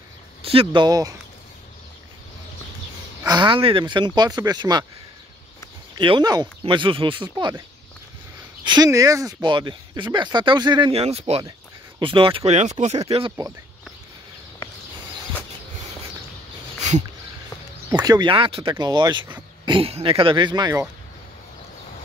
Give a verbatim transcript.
Que dó. Ah, Lídia, mas você não pode subestimar. Eu não, mas os russos podem. Os chineses podem. Até os iranianos podem. Os norte-coreanos com certeza podem. Porque o hiato tecnológico é cada vez maior.